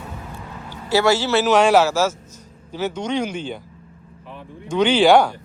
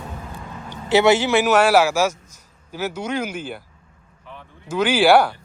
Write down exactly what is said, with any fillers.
ਇਹ ਬਾਈ ਜੀ ਮੈਨੂੰ ਐਂ ਲੱਗਦਾ ਜਿਵੇਂ ਦੂਰੀ ਹੁੰਦੀ ਆ। ਹਾਂ ਦੂਰੀ ਦੂਰੀ ਆ